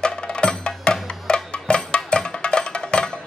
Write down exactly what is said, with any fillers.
(no speech)